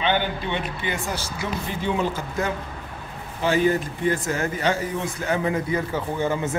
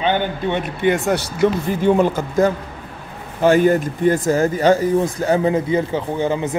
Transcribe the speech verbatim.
معانا نديو هاد البياسه. شد لهم الفيديو من القدام. ها هي هاد البياسه هادي. ها يونس الامانه ديالك اخويا راه مازال